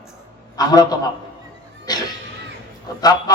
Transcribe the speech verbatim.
আমরা তো মাপ